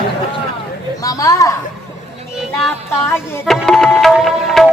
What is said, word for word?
மாமா நான் தாயே